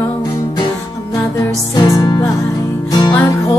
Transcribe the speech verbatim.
Mother says goodbye on a cold